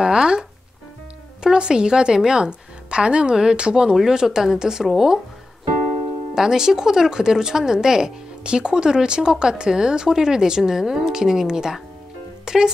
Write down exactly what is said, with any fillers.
플러스 이가 되면 반음을 두 번 올려줬다는 뜻으로 나는 C 코드를 그대로 쳤는데 D 코드를 친 것 같은 소리를 내주는 기능입니다. 트랜스